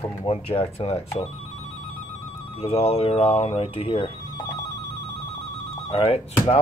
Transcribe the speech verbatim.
from one jack to the next. So it goes all the way around right to here. Alright, so now